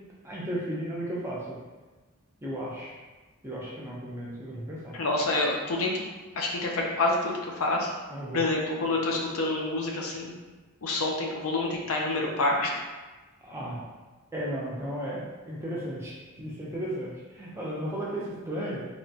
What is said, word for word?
Ah, interferir nada que eu faço. Eu acho. Eu acho que não, pelo menos eu vou pensar. Nossa, eu, tudo, acho que interfere quase tudo que eu faço. Ah, por exemplo, quando eu tô escutando música assim, o som tem, o volume tem que estar em número par. Ah, é, não, então é interessante. Isso é interessante. Olha, eu não falei que é estranho.